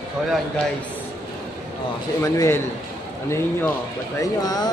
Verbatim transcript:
So yan guys, oh, si Emmanuel, ano yun nyo? Basahin nyo ha?